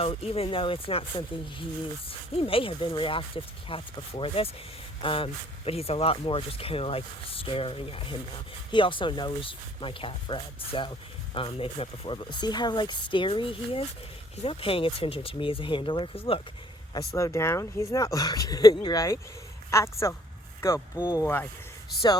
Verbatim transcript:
So even though it's not something he's, he may have been reactive to cats before this, um, but he's a lot more just kind of like staring at him now. He also knows my cat Fred, so um, they've met before. But see how like starey he is? He's not paying attention to me as a handler, because look, I slowed down. He's not looking, right? Axel, good boy. So